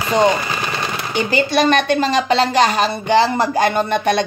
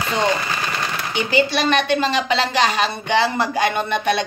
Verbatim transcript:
So, i-beat lang natin mga palangga hanggang mag-ano na talaga